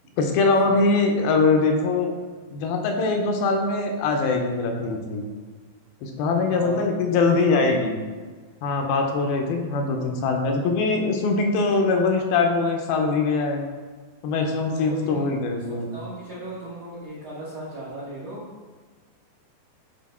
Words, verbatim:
इसके अलावा भी अगर देखो, जहां तक है एक दो साल में आ जाएगी मेरा फील से। कुछ कहा नहीं जा सकता लेकिन जल्दी आएगी। हाँ, बात हो रही थी, हाँ दो तीन साल में, क्योंकि शूटिंग तो लगभग स्टार्ट हो गई, एक साल हो ही गया है, तो मैक्सिमम सीन्स तो हो ही मैं गए। सोचता हूँ कि चलो तुम लोग एक आधा साल ज्यादा ले लो।